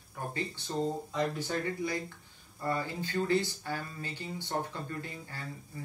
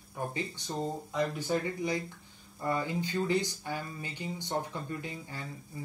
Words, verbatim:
topic. So I've decided like uh, in few days I'm making soft computing and